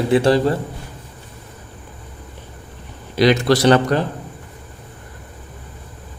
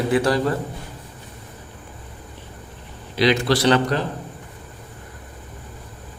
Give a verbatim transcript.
देता हूँ एक बार। डायरेक्ट क्वेश्चन आपका